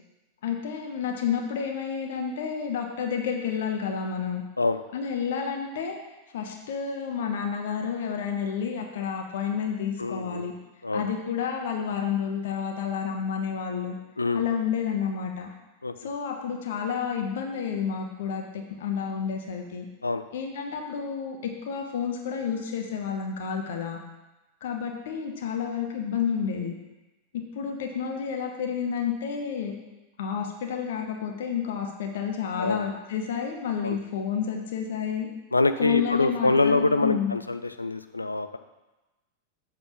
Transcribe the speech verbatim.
అయితే నా చిన్నప్పుడు ఏమయ్యేదంటే డాక్టర్ దగ్గరికెళ్ళాలి కదా మనం. అవును. అలా ఎళ్ళాలంటే ఫస్ట్ మా నాన్నగారు ఎవరైనా ఎళ్లి అక్కడ అపాయింట్‌మెంట్ హ్మ్. హ్మ్. తీసుకోవాలి. అవును. అది కూడా వాళ్ళు వారం రోజుల తర్వాత అలా రమ్మనేవాళ్ళు. హ్మ్. అలా ఉండేదన్నమాట. సో, హుహు. అప్పుడు చాలా ఇబ్బందయ్యేది మాకు కూడా టెక్ అలా ఉండేసరికి. అవును. ఏంటంటే అప్పుడు ఎక్కువ ఫోన్స్ కూడా యూజ్ చేసేవాళ్ళం కాదు కదా! కాబట్టి చాలా వరకు ఇబ్బందుండేది. ఇప్పుడు టెక్నాలజీ ఎలా పెరిగిందంటే, ఆ హాస్పిటల్ కాకపోతే ఇంకో హాస్పిటల్ చాలా ఆ! వచ్చేసాయి. మళ్ళీ హ్మ్. ఫోన్సొచ్చేసాయి. మనకి ఇప్పుడు ఫోన్‌లోనే ఫోన్‌లలో మాట్లాడు గూడా మనకి హ్మ్. కన్సల్టేషన్ తీసుకునే ఆఫర్.